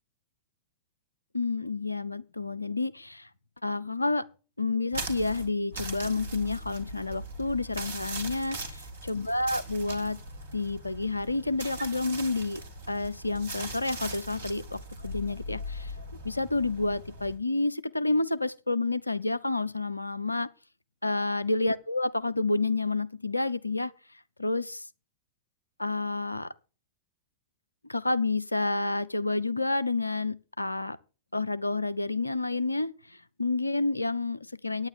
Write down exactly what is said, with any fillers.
Mmm, iya betul. Jadi, eee, Kakak, mmm, bisa sih ya dicoba mungkin ya kalau misalnya ada waktu di saran-sarannya, coba buat di pagi hari kan tadi Kakak bilang mungkin di, eee, siang ke sore ya kalau tidak salah tadi waktu kerjanya gitu ya. Bisa tuh dibuat di pagi sekitar lima sampai sepuluh menit saja Kak, nggak usah lama-lama, eee, dilihat dulu apakah tubuhnya nyaman atau tidak gitu ya. Terus, eee Kakak bisa coba juga dengan, eee, olahraga-olahraga ringan lainnya, mungkin yang sekiranya